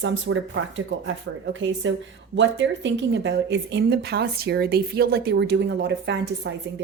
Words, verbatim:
some sort of practical effort. Okay, so what they're thinking about is in the past here, they feel like they were doing a lot of fantasizing. They